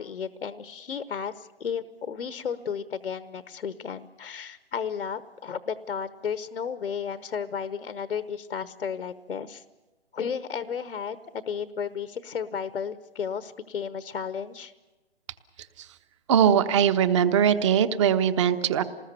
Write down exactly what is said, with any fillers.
eat, and he asked if we should do it again next weekend. I laughed, but thought there's no way I'm surviving another disaster like this. Have you ever had a date where basic survival skills became a challenge? Oh, I remember a date where we went to a